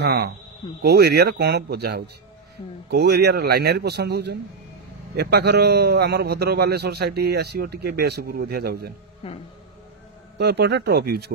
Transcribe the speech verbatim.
हाँ कौ एरिया कौन पूजा हो कौ एरिया लाइनारी पसंद होचन ए पाखर आमर भद्रक बालेश्वर साइड आसीओ टिके बेस पूर्व दिया जाउछन तो एपटे ट्रप यूज